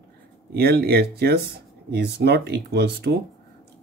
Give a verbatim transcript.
L H S is not equals to